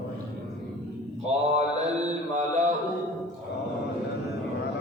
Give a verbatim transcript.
قال الملأ